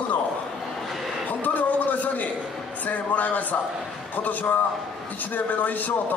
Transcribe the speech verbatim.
の本当に多くの人に声援もらいました。今年はいちねんめの衣装と